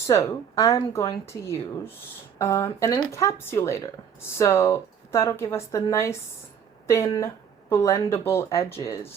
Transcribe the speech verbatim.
So I'm going to use um, an encapsulator. So that'll give us the nice thin blendable edges.